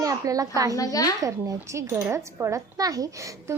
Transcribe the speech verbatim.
आपल्याला काहीही करण्याची गरज पडत नाही.